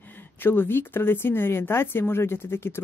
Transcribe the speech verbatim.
чоловік традиційної орієнтації може одягти такі труси.